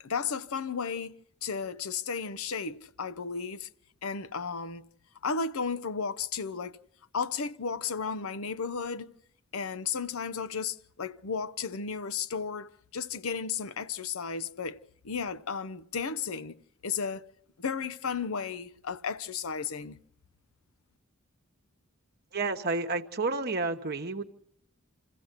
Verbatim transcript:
that's a fun way to to stay in shape, I believe. And um, I like going for walks too. Like I'll take walks around my neighborhood, and sometimes I'll just like walk to the nearest store just to get in some exercise. But yeah, um, dancing is a very fun way of exercising. Yes, I, I totally agree.